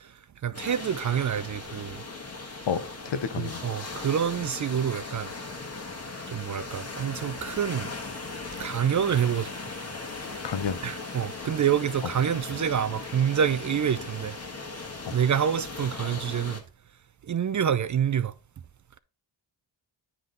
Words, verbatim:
약간 테드 강연 알지? 그 어 테드 강연. 어 그런 식으로 약간 좀 뭐랄까 엄청 큰 강연을 해보고 싶어. 강연. 어 근데 여기서 어. 강연 주제가 아마 굉장히 의외일 텐데 어. 내가 하고 싶은 강연 주제는 인류학이야. 인류학.